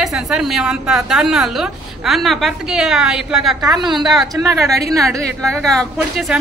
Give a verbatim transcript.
sir మేమంతా దారుణాలు నా భర్తకి ఇట్లాగా కారణం ఉందా చిన్నగాడు అడిగినాడు ఇట్లాగా పొడి చేసాం